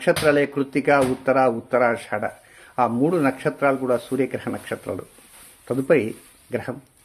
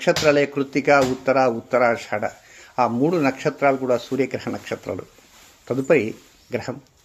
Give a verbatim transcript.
నక్షత్రాలే కృత్తిక, ఉత్తర, ఉత్తరాషాఢ ఆ మూడు నక్షత్రాలు కూడా సూర్యగ్రహ నక్షత్రాలు. తదుపరి గ్రహం